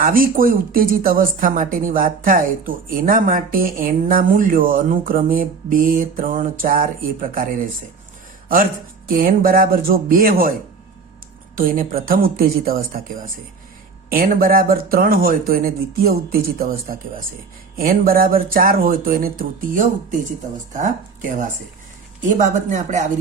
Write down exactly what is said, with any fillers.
આવી કોઈ ઉત્તેજિત અવસ્થા માટેની વાત થાય તો એના માટે એનના મૂલ્યો અનુક્રમે બે ત્રણ ચાર એ પ્રકારે રહેશે. અર્થ કે એન બરાબર જો બે હોય તો એને પ્રથમ ઉત્તેજિત અવસ્થા કહેવાશે. એન બરાબર ત્રણ હોય તો એને દ્વિતીય ઉત્તેજિત અવસ્થા કહેવાશે. એન બરાબર ચાર હોય તો એને તૃતીય ઉત્તેજિત અવસ્થા કહેવાશે. એ બાબતને આપણે આવી